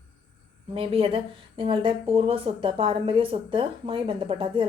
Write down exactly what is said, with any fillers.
may be അത് നിങ്ങളുടെ പൂർവ്വ സ്വത്ത് പാരമ്പര്യ സ്വത്തുമായി ബന്ധപ്പെട്ട അത്